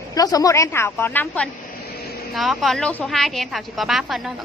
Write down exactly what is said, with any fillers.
Lô số một em thảo có năm phân. Đó, còn lô số hai thì em thảo chỉ có ba phân thôi.